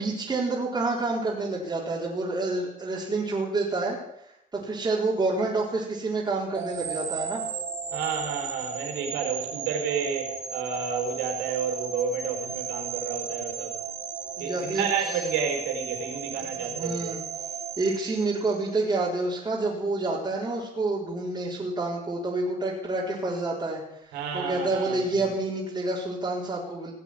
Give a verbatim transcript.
बीच के अंदर वो कहाँ काम करने लग जाता है, जब वो रेसलिंग छोड़ देता है तो फिर शायद वो गवर्नमेंट ऑफिस किसी में काम करने लग जाता है ना। हाँ हाँ हाँ मैंने देखा था, वो स्कूटर पे आ, वो जाता है और वो गवर्नमेंट ऑफिस में काम कर रहा होता है और सब सिंहानाज बन गया है एक तरीके से, यूं दिखाना चाहते हैं। एक सीन मेरे को अभी तक याद है उसका, जब वो जाता है ना उसको ढूंढने सुल्तान को, तब एक वो ट्रैक्टर आके फंस जाता है। हाँ, वो कहता है बोले ये अब नहीं निकलेगा, सुल्तान साहब को